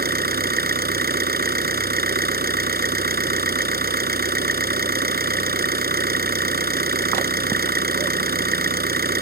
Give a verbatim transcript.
(no speech)